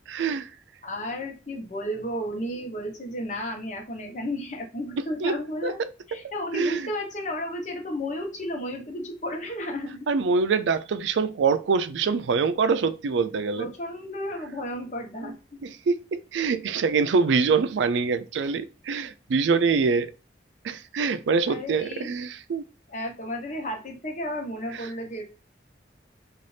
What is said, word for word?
আর কি বলবো, উনি বলছে যে না আমি এখন এখানে এখন কোথাও যাবো না। উনি বুঝতে পারছেন, ওরা বলছে এটা তো ময়ূর ছিল, ময়ূর তো কিছু করবে না। আর ময়ূরের ডাক তো ভীষণ কর্কশ, ভীষণ ভয়ঙ্কর সত্যি বলতে গেলে, প্রচন্ড ভয়ঙ্কর ডাক। এটা কিন্তু ভীষণ ফানি অ্যাকচুয়ালি, ভীষণই ইয়ে মানে সত্যি। তোমাদের এই হাতির থেকে আমার মনে পড়লো যে